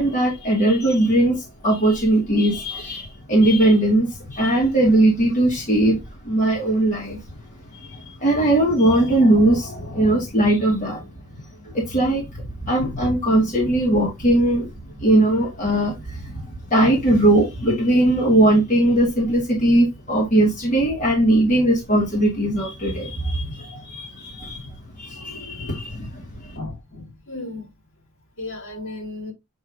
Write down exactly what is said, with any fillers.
that adulthood brings opportunities, independence, and the ability to shape my own life. And I don't want to lose, you know, sight of that. It's like I'm I'm constantly walking, you know, a tight rope between wanting the simplicity of yesterday and needing responsibilities of today. Hmm. Yeah, I mean,